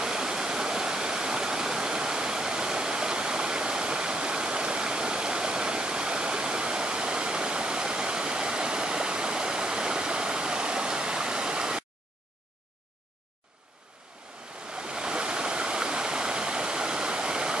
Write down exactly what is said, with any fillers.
(no speech)